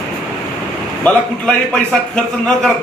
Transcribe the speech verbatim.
मला कुठलाही पैसा खर्च न करता